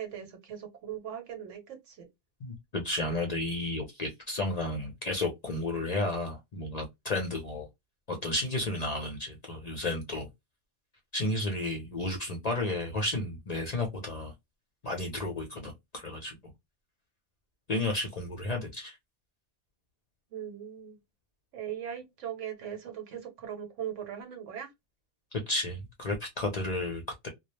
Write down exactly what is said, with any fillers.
대해서 계속 공부하겠네, 그치? 그렇지. 아무래도 이 업계 특성상 계속 공부를 해야 뭔가 트렌드고 어떤 신기술이 나오는지 또 요새는 또 신기술이 우후죽순 빠르게 훨씬 내 생각보다 많이 들어오고 있거든. 그래가지고 끊임없이 공부를 해야 되지. 음, 에이아이 쪽에 대해서도 계속 그럼 공부를 하는 거야? 그렇지. 그래픽 카드를 그때